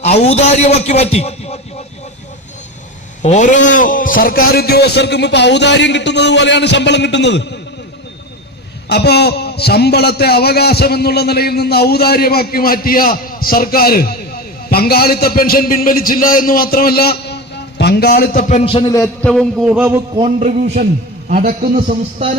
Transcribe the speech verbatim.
ഔദാര്യമാക്കി മാറ്റി. ഓരോ സർക്കാർ ഉദ്യോഗസ്ഥർക്കും ഇപ്പൊ ഔദാര്യം കിട്ടുന്നത് പോലെയാണ് ശമ്പളം കിട്ടുന്നത്. അപ്പോ ശമ്പളത്തെ അവകാശം എന്നുള്ള നിലയിൽ നിന്ന് ഔദാര്യമാക്കി മാറ്റിയ സർക്കാർ പങ്കാളിത്ത പെൻഷൻ പിൻവലിച്ചില്ല എന്ന് മാത്രമല്ല, പങ്കാളിത്ത പെൻഷനിൽ ഏറ്റവും കുറവ് കോൺട്രിബ്യൂഷൻ അടക്കുന്ന സംസ്ഥാന